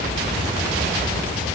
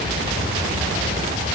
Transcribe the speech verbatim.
(no speech)